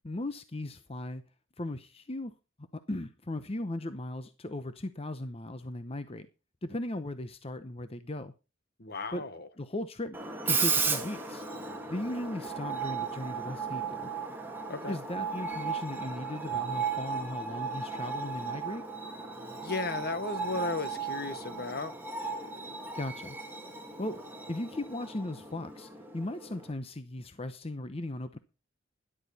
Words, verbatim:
Most skis fly from a few from a few hundred miles to over two thousand miles when they migrate, depending on where they start and where they go. But Wow. the whole trip can take a few weeks. They usually stop during the journey to destination. Okay. Is that the information that you needed about how far and how long these travel when they migrate? Yeah, that was what I was curious about. Gotcha. Well, if you keep watching those flocks, you might sometimes see geese resting or eating on open